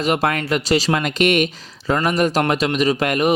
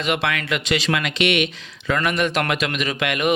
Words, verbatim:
Palazzo పాయింట్లు వచ్చేసి మనకి రెండు వందల తొంభై తొమ్మిది రూపాయలు.